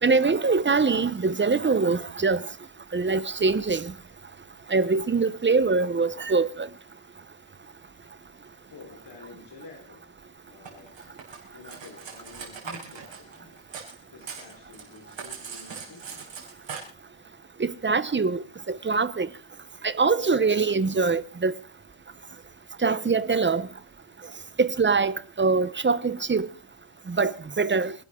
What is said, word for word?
When I went to Italy, the gelato was just life changing. Every single flavor was perfect. Oh, Italian gelato. Uh, gelato is one of my favorite classics. Pistachio with coconut mousse. Pistachio is a classic. I also really enjoyed the stracciatella. It's like a chocolate chip, but better.